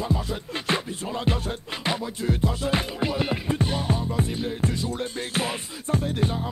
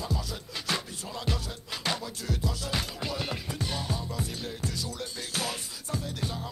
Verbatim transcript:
ta crachette. J'appuie sur la gâchette, à moins que tu te rachètes. Voilà, tu te crois invincible et tu joues les big boss. Ça fait déjà un